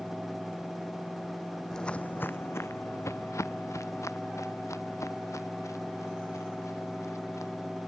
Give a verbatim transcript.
(no speech)